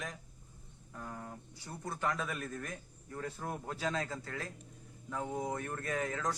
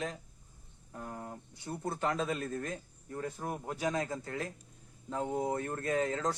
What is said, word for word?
ಶಿವಪುರ ತಾಂಡದಲ್ಲಿದ್ದೀವಿ. ಇವ್ರ ಹೆಸರು ಭೋಜ್ಯ ನಾಯಕ್ ಅಂತ ಹೇಳಿ. ನಾವು ಇವ್ರಿಗೆ ಎರಡು ವರ್ಷ